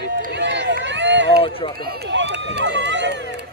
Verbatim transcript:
Oh, trucking.